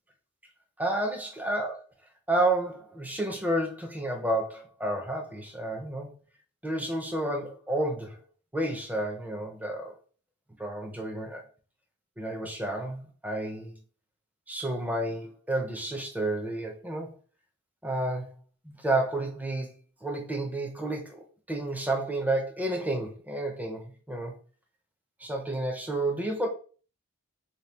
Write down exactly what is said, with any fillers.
Uh, let's, uh, um, since we're talking about our hobbies, uh, you know, there's also an old ways, uh, you know, the, from during when I when I was young, I saw my eldest sister, they, uh, you know, uh, the collect, the collecting, the collecting something like anything, anything, you know, something like, so do you collect?